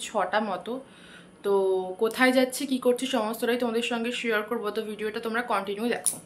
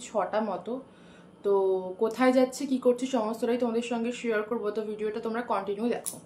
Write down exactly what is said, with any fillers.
ছটা মতো। তো কোথায় যাচ্ছি কি করছি সমস্তটাই তোমাদের সঙ্গে শেয়ার করবো, তো ভিডিওটা তোমরা কন্টিনিউ দেখো।